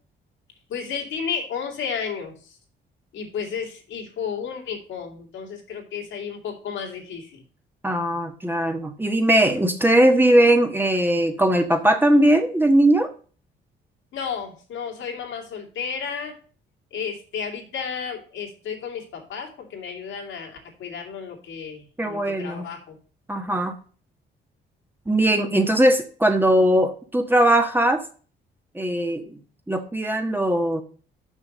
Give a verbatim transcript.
Pues él tiene once años y pues es hijo único, entonces creo que es ahí un poco más difícil. Ah, claro. Y dime, ¿ustedes viven eh, con el papá también del niño? No, no, soy mamá soltera. Este, ahorita estoy con mis papás porque me ayudan a, a cuidarlo en lo que, Qué en lo que bueno. trabajo. Ajá. Bien, entonces cuando tú trabajas, eh, los cuidan los